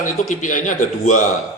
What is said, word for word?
Itu K P I-nya ada dua.